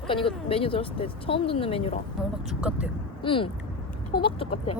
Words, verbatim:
약간 이거 메뉴 들었을 때 처음 듣는 메뉴라. 호박죽 같아. 응, 호박죽 같아.